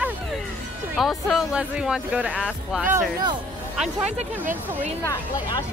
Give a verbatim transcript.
Also, Leslie wants to go to Ass Blasters. No, no. I'm trying to convince Celine that like Ash